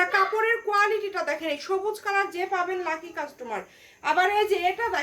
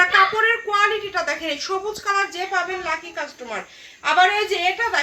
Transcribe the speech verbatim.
কাপড়ের কোয়ালিটিটা দেখেন, সবুজ কালার যে পাবেন লাকি কাস্টমার। আবার এই যে এটা